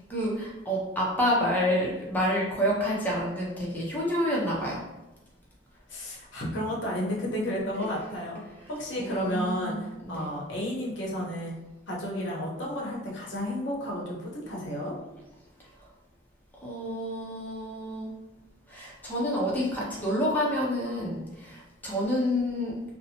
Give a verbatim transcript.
그, 어, 아빠 말, 말을 거역하지 않는 되게 효녀였나 봐요. 아, 그런 것도 아닌데 근데 그랬던 것 같아요. 혹시 그러면 음, 네. 어, A님께서는 가족이랑 어떤 걸 할 때 가장 행복하고 좀 뿌듯하세요? 어, 저는 어디 같이 놀러 가면은 저는